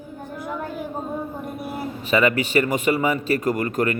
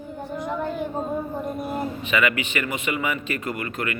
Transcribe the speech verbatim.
সারা বিশ্বের মুসলমানকে কবুল করে